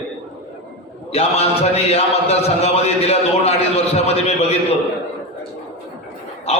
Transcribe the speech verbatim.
या माणसाने या मतदारसंघामध्ये गेल्या दोन अडीच वर्षामध्ये मी बघितलं